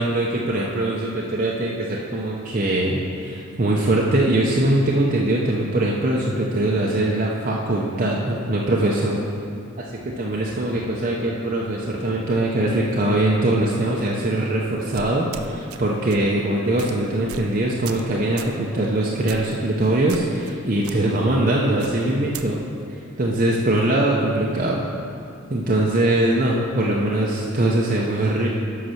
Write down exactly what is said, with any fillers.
Aquí, por ejemplo, el supletorio tiene que ser como que muy fuerte. Yo sí tengo entendido también, por ejemplo, el supletorio lo hace la facultad, no el profesor. Así que también es como que cosa de que el profesor también tenga que haber explicado bien todos los temas y haber sido reforzado, porque, como digo, según tengo entendido, es como que alguien en la facultad los crea los supletorios y te los va mandando así mismo. Entonces, por un lado, complicado. Entonces, no, por lo menos todo eso se ve muy horrible.